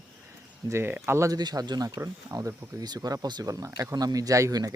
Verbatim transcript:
যে আল্লাহ যদি সাহায্য না করেন আমাদের পক্ষে কিছু করা পসিবল না। এখন আমি যাই হই না